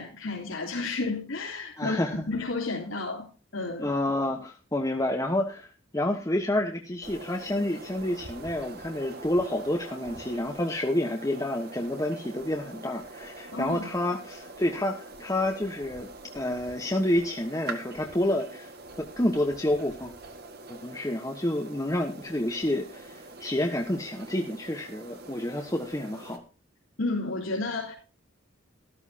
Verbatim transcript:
看一下，就是能不能抽选到。嗯。呃，我明白。然后，然后 Switch 二这个机器，它相对相对于前代，我们看的多了好多传感器，然后它的手柄还变大了，整个本体都变得很大。然后它，对它它就是呃，相对于前代来说，它多了更多的交互方方式，然后就能让这个游戏体验感更强。这一点确实，我觉得它做的非常的好。嗯，我觉得。